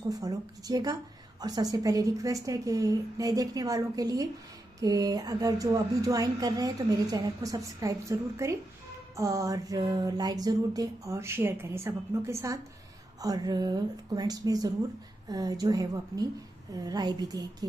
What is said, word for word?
को फॉलो कीजिएगा। और सबसे पहले रिक्वेस्ट है कि नए देखने वालों के लिए कि अगर जो अभी ज्वाइन कर रहे हैं तो मेरे चैनल को सब्सक्राइब ज़रूर करें और लाइक ज़रूर दें और शेयर करें सब अपनों के साथ, और कमेंट्स में ज़रूर जो है वो अपनी राय भी दें कि